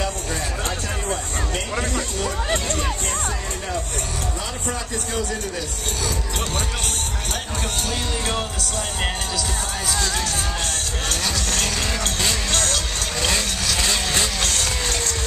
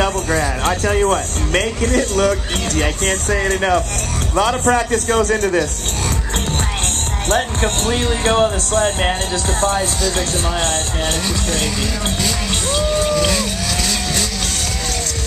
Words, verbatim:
double grad. I tell you what, making it look easy. I can't say it enough. A lot of practice goes into this. Letting completely go on the sled, man. It just defies physics in my eyes, man. It's just crazy.